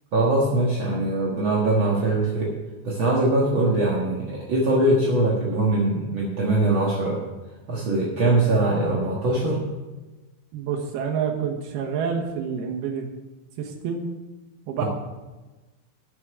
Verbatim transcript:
خلاص ماشي، يعني ربنا يقدرنا على فعل الخير. بس انا عاوزك بقى تقول لي يعني ايه طبيعة شغلك اللي هو من من تمانية ل عشرة. اصل كام ساعة؟ اربعتاشر؟ بص، انا كنت شغال في الامبيدد سيستم، وبعد اه.